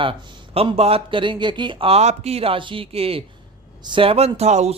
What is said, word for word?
हम बात करेंगे कि आपकी राशि के सेवंथ हाउस